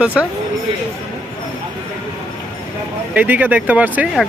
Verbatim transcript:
এইদিকে দেখতে পাচ্ছি